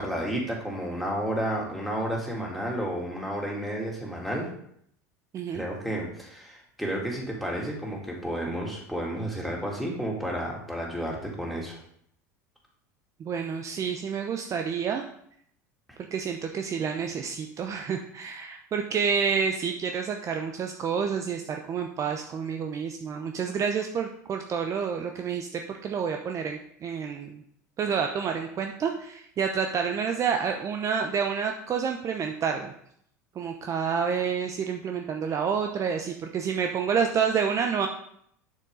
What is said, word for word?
charladita, como una hora, una hora semanal o una hora y media semanal. Ujú. Creo que, creo que si te parece, como que podemos, podemos hacer algo así como para, para ayudarte con eso. Bueno, sí, sí me gustaría, porque siento que sí la necesito, porque sí quiero sacar muchas cosas y estar como en paz conmigo misma. Muchas gracias por, por todo lo, lo que me dijiste, porque lo voy a poner en, en- pues lo voy a tomar en cuenta y a tratar al menos de a- una, de a una cosa implementarla, como cada vez ir implementando la otra y así, porque si me pongo las todas de una, no